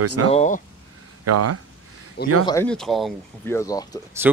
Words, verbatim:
Ne? Ja. Ja. Und ja. Noch eingetragen, wie er sagte. So